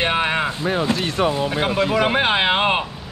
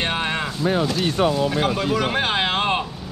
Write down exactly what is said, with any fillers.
爱啊！没有自己送，我。干杯，无人要爱啊哦。